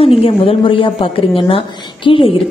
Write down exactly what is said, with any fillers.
நீங்க முதல் முறையா பாக்குறீங்கன்னா கீழே இருக்க